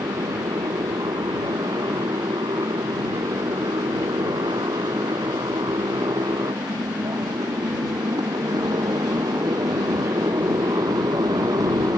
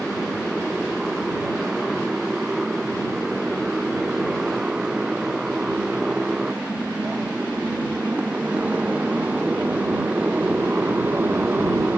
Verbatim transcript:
(no speech)